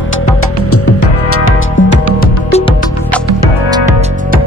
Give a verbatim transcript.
(no speech)